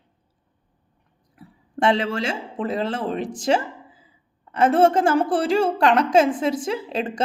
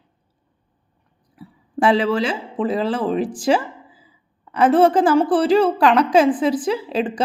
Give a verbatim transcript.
നല്ലപോലെ പുളിവെള്ളം ഒഴിച്ച് അതുമൊക്കെ നമുക്കൊരു കണക്കനുസരിച്ച് എടുക്കാം.